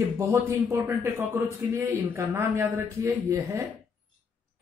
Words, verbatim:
ये बहुत ही इंपॉर्टेंट है कॉकरोच के लिए, इनका नाम याद रखिए, ये है